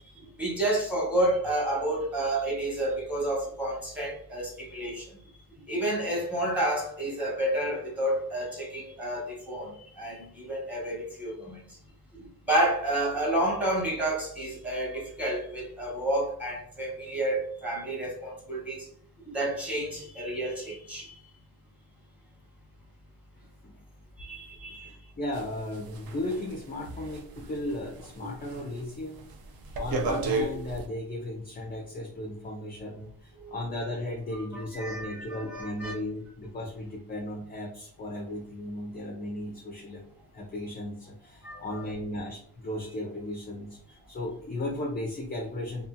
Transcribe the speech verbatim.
We just forgot uh, about uh, it is uh, because of constant uh, stimulation. Even a small task is uh, better without uh, checking uh, the phone and even a very few moments. But uh, a long-term detox is uh, difficult with a work and familiar family responsibilities that change a real change. Yeah, uh, do you think smartphone make people uh, smarter or lazier? On Yeah, one hand, uh, they give instant access to information. On the other hand, they reduce our natural memory because we depend on apps for everything. You know, there are many social app- applications, online uh, grocery applications. So even for basic calculation,